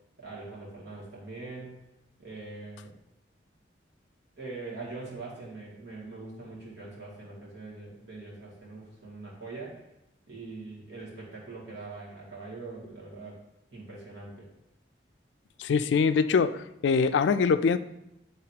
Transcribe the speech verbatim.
a Alejandro Fernández también, eh, eh, a Joan Sebastian, me, me, me gusta mucho Joan Sebastian, las canciones de, de Joan Sebastian son una joya, y el espectáculo que daba en a caballo, la verdad, impresionante. Sí, sí, de hecho, eh, ahora que lo pienso,